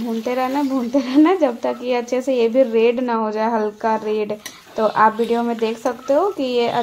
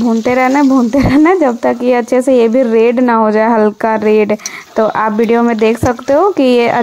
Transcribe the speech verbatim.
भूनते रहना है भूनते रहना है जब तक ये अच्छे से ये भी रेड ना हो जाए, हल्का रेड। तो आप वीडियो में देख सकते हो कि ये